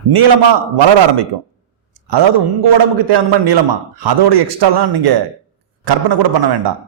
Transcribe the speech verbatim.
நீளமா வளர ஆரம்பிக்கும். அதாவது உங்க உடம்புக்கு தேவையான மாதிரி நீளமா, அதோட எக்ஸ்ட்ராலாம் நீங்க கற்பனை கூட பண்ண வேண்டாம்.